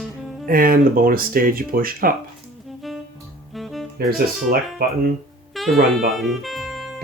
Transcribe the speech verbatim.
and the bonus stage you push up. There's a select button, the run button,